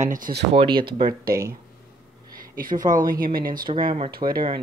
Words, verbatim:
And it's his fortieth birthday. If you're following him on Instagram or Twitter and